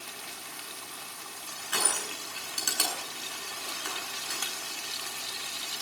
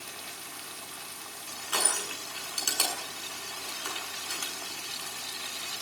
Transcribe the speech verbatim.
(no speech)